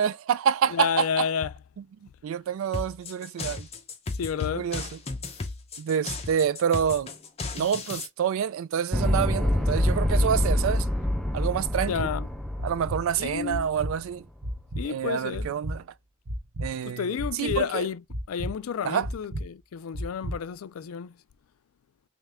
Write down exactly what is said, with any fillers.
Ya, ya, ya. Y yo tengo dos, mi curiosidad. Sí, ¿verdad? Curioso. Este, pero... No, pues todo bien, entonces eso andaba bien. Entonces yo creo que eso va a ser, ¿sabes? Algo más tranquilo. Ya. A lo mejor una cena o algo así. Sí, eh, puede a ver ser. qué onda. Eh, pues te digo sí, que porque... hay, hay muchos ramitos que, que funcionan para esas ocasiones.